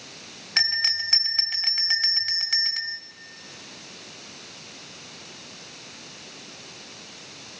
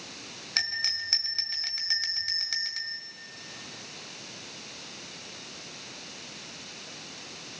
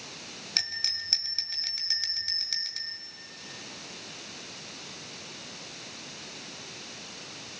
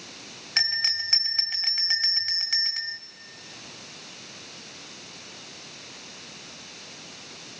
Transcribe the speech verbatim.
(no speech)